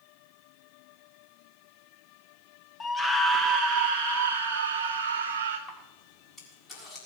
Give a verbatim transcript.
(no speech)